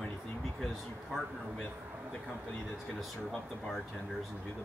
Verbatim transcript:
anything because you partner with the company that's going to serve up the bartenders and do the